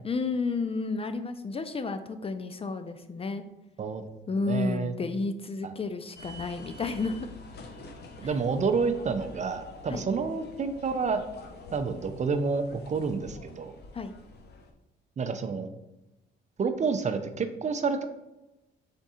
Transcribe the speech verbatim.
うーん、あります。女子は特にそうですね。うそうーんってね。言い続けるしかないみたいな。でも驚いたのが、多分そはい。の喧嘩は多分どこでも起こるんですけど、はい。なんかその、プロポーズされて結婚された